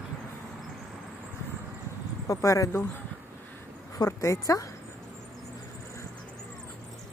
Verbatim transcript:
Попереду фортеця.